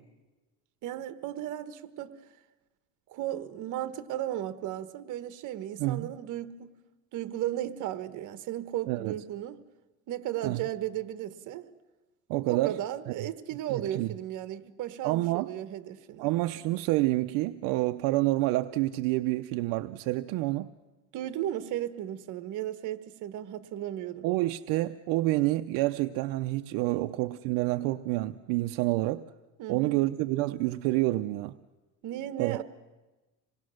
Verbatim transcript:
Yani o da herhalde çok da ko- mantık aramamak lazım. Böyle şey mi? Hı hı. İnsanların duygu, duygularına hitap ediyor. Yani senin korku Evet. duygunu ne kadar Hı. celbedebilirse O o kadar kadar evet, etkili oluyor etkili. film yani. Başarmış Ama oluyor hedefini. ama şunu söyleyeyim ki o Paranormal Activity diye bir film var. Seyrettin mi onu? Duydum ama seyretmedim sanırım. Ya da seyrettiyse de hatırlamıyorum. O işte o beni gerçekten hani hiç o, o korku filmlerinden korkmayan bir insan olarak Hı onu hı. görünce biraz ürperiyorum ya. Niye, Para. ne?